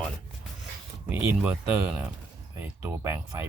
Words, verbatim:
นี่อินเวอร์เตอร์นะครับไอตัวแปลงไฟ